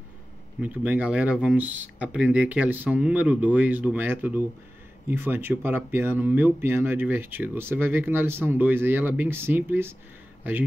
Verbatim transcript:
Muito bem, galera, vamos aprender aqui a lição número dois do método infantil para piano, Meu Piano é Divertido. Você vai ver que na lição dois aí ela é bem simples, a gente